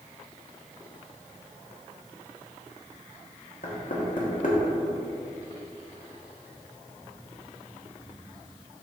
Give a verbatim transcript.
(no speech)